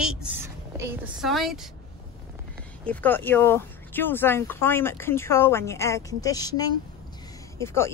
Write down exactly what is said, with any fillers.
seats either side. You've got your dual zone climate control and your air conditioning. You've got